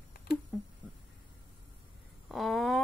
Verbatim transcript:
อ๋อ